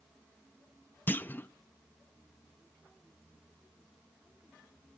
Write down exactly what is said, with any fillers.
(no speech)